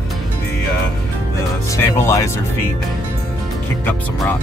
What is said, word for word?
The, uh, the stabilizer feet kicked up some rock.